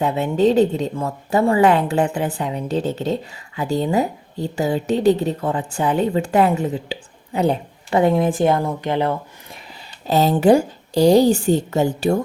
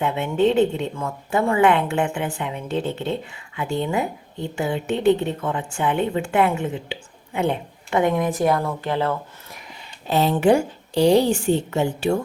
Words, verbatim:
Seventy degree മൊത്തമുള്ള angle എത്ര seventy degree അതിൽ നിന്ന് ഈ തേർട്ടി ഡിഗ്രി കുറച്ചാൽ ഇവിടുത്തെ ആംഗിൾ കിട്ടും അല്ലേ. അപ്പോൾ അതെങ്ങനെയാണ് ചെയ്യാൻ നോക്കിയാലോ. Angle A is equal to